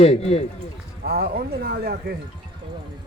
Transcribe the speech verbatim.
Ah, onde na ali aqui?